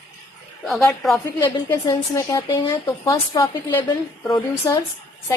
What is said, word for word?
अगर traffic label के sense में कहते हैं तो फर्स्ट ट्रॉफिक लेबल प्रोड्यूसर्स,